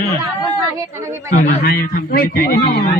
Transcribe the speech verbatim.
เราให้ทำใจได้ดี